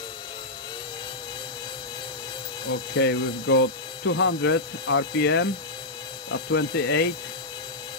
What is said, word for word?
Okay, we've got two hundred R P M at twenty-eight,